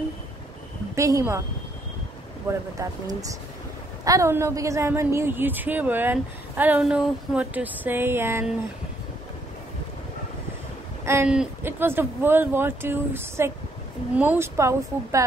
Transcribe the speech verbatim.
Behemoth, whatever that means. I don't know, because I'm a new YouTuber and I don't know what to say, and and it was the World War Two sec most powerful battle.